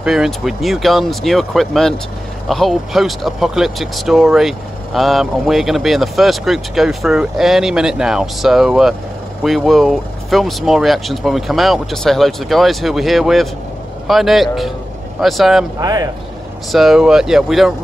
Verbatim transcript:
experience with new guns, new equipment, a whole post-apocalyptic story, um, and we're going to be in the first group to go through any minute now. So uh, we will film some more reactions when we come out. We'll just say hello to the guys who we're here with. Hi Nick. Hello. Hi Sam. Hiya. So uh, yeah, we don't